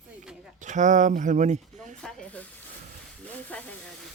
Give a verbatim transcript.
참 할머니 농사해서 농사해가지고